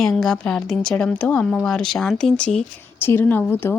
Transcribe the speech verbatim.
ప్రార్థించడంతో అమ్మవారు శాంతించి చిరునవ్వుతో